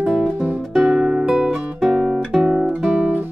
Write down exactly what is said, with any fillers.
(no speech)